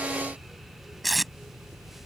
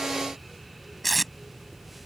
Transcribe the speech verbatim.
(no speech)